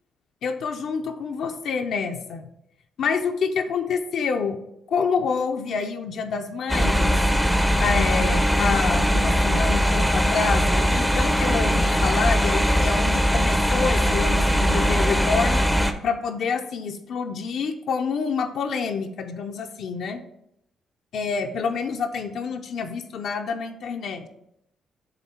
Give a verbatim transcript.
Eu tô junto com você nessa. Mas o que que aconteceu? Como houve aí o Dia das Mães, eh, há um tempo atrás, pelo que eu ouvi falar, e aí é onde começou esse esse bebê reborn, pra poder, assim, explodir como uma polêmica, digamos assim, né. Eh, pelo menos até então eu não tinha visto nada na internet.